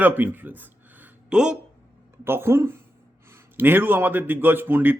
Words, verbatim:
Of influence. তো তখন নেহেরু আমাদের দিগ্গজ পণ্ডিত